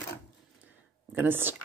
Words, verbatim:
I'm going to